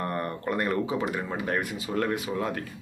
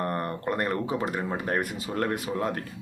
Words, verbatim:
குழந்தைங்களை ஊக்கப்படுத்துறேன்னு மட்டும் தயவு செஞ்சு சொல்லவே சொல்லாதீங்க.